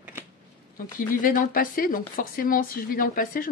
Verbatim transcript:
Donc il vivait dans le passé, donc forcément si je vis dans le passé, je